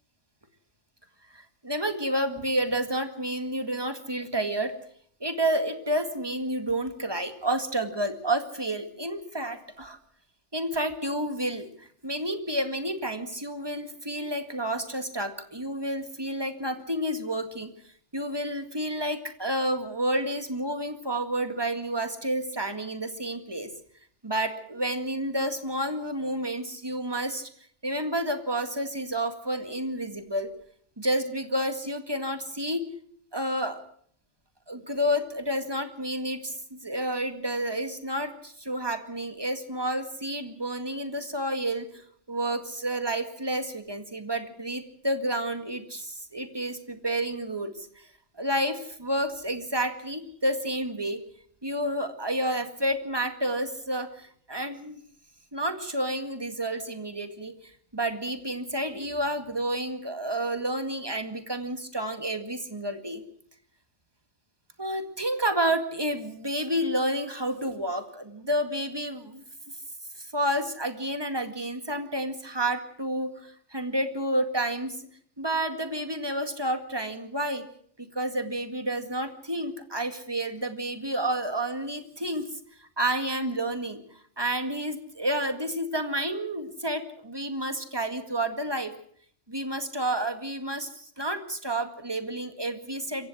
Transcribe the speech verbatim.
Never give up be- does not mean you do not feel tired. It, uh, it does mean you don't cry or struggle or fail. In fact, in fact, you will. Many pa- many times you will feel like lost or stuck. You will feel like nothing is working. You will feel like a world is moving forward while you are still standing in the same place. But when in the small moments, you must remember the process is often invisible. Just because you cannot see uh, growth does not mean it's uh, it does it's not true happening. A small seed burning in the soil works uh, lifeless, we can see, but beneath the ground it's it is preparing roots. Life works exactly the same way. You your effort matters, uh, and not showing results immediately, but deep inside you are growing, uh, learning and becoming strong every single day. Uh, think about a baby learning how to walk. The baby f- falls again and again, sometimes hard to hundred two times, but the baby never stopped trying. Why? Because the baby does not think I failed. The baby o- only thinks I am learning, and he's, uh, this is the mindset we must carry throughout the life. We must uh, we must not stop labeling every set